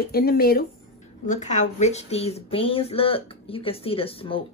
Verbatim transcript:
In the middle, look how rich these beans look. You can see the smoke